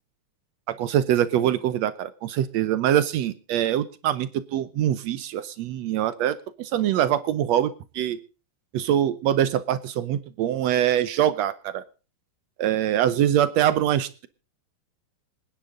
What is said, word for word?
Ah, com certeza que eu vou lhe convidar, cara, com certeza. Mas assim, é, ultimamente eu tô num vício, assim, eu até tô pensando em levar como hobby, porque eu sou, modesta à parte, eu sou muito bom, é jogar, cara. É, às vezes eu até abro uma,